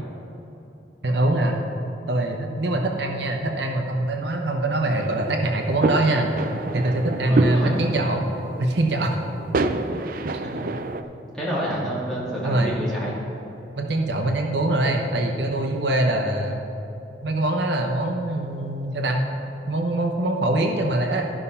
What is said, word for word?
Ăn uống hả? Tôi thích, nếu mà thích ăn nha, thích ăn mà không tới nói không có nói về gọi là tác hại của món đó nha, thì tôi sẽ thích ăn uh, bánh tráng trộn. Bánh tráng trộn. Thế thôi à? Sở thích là gì người trái? Bánh tráng trộn, bánh tráng cuốn rồi đấy. Tại vì chỗ tôi dưới quê là mấy cái món đó là món sao ta, món món, món phổ biến cho mà lại á.